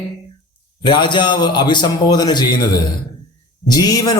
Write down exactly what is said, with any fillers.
രാജാവ് അഭിസംബോധന ചെയ്യുന്നത് ജീവൻ